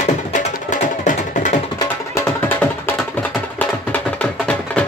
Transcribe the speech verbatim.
(no speech)